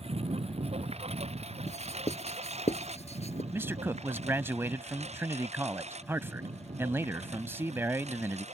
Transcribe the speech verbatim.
Mister Cook was graduated from Trinity College, Hartford, and later from Seabury Divinity